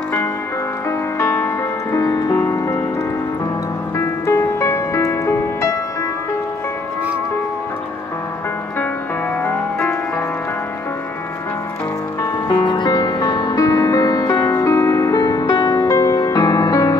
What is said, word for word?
(no speech)